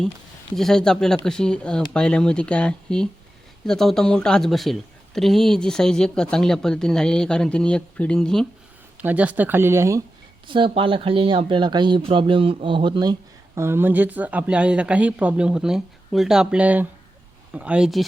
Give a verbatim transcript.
हिची साईज आपल्याला कशी पाहायला मिळते का, ही तिचा चौथा मोल्ट आज बसेल. तरी ही जी साईज एक चांगल्या पद्धतीने झालेली आहे, कारण तिने एक फिडिंग ही जास्त खाल्लेली आहे. तसं पाला खाल्ल्याने आपल्याला काही प्रॉब्लेम होत नाही, म्हणजेच आपल्या आळीला काही प्रॉब्लेम होत नाही. उलटा आपल्या आळीची